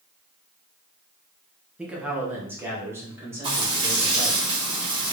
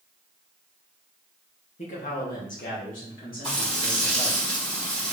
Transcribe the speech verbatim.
Think of how a lens gathers and concentrates rays of light.